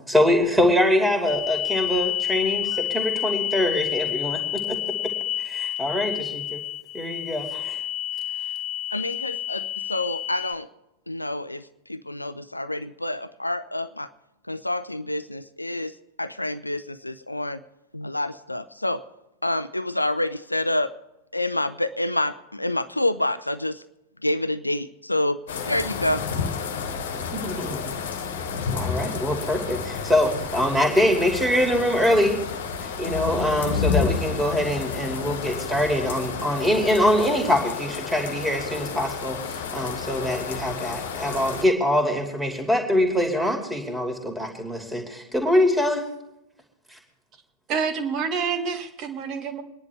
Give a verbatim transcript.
So we so we already have a, a Canva training September twenty-third, everyone. All right, Tashika. There you go. I mean, 'cause, uh, so I don't know if people know this already, but a part of my consulting business is I train businesses on a lot of stuff. So um, it was already set up in my ba- in my in my toolbox. I just gave it a date. So there you go. All right, well, perfect. So on that day, make sure you're in the room early, you know, um, so that we can go ahead and, and we'll get started on on any and on any topic. You should try to be here as soon as possible, um, so that you have that have all get all the information. But the replays are on, so you can always go back and listen. Good morning, Shelley. Good morning. Good morning. Good morning.